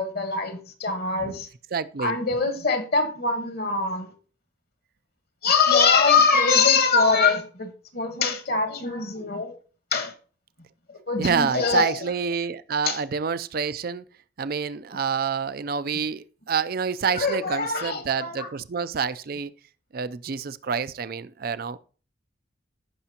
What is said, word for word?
the light stars, Exactly. and they will set up one uh, small places for it, the small small statues, you know, for Yeah, it's Jesus. actually uh, a demonstration. I mean, uh, you know, we, uh, you know, it's actually a concept that the Christmas actually, uh, the Jesus Christ. I mean, you know,